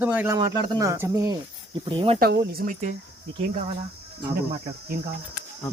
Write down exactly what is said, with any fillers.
ఇట్లా మాట్లాడుతున్నా. నిజమే. ఇప్పుడు ఏమంటావు? నిజమైతే నీకేం కావాలా? మాట్లాడు. ఏం కావాలా?